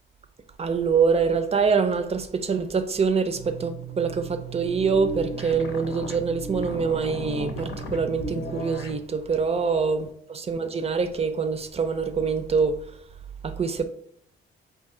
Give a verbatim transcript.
Allora, in realtà era un'altra specializzazione rispetto a quella che ho fatto io, perché il mondo del giornalismo non mi ha mai particolarmente incuriosito, però posso immaginare che quando si trova un argomento a cui si è